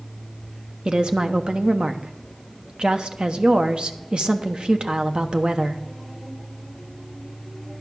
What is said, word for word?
It is my opening remark, just as yours is something futile about the weather.